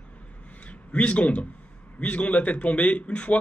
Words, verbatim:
huit secondes. huit secondes la tête plombée. Une fois